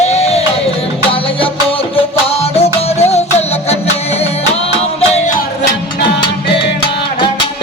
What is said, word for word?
(no speech)